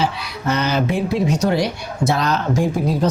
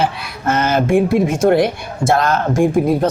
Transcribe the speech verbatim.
বিএনপির ভিতরে যারা বিএনপি নির্বাচন